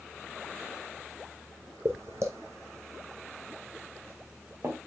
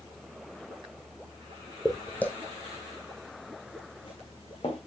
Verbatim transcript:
(no speech)